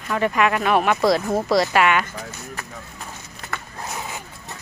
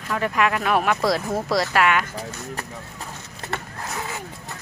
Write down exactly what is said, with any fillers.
เขาได้พากันออกมาเปิดหูเปิดตา